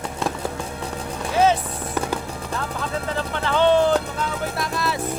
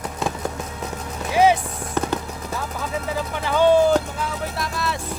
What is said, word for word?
Yes! Napakaganda ng panahon, mga kaboy takas!